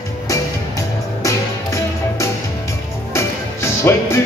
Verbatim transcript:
Swing